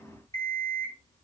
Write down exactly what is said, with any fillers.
(no speech)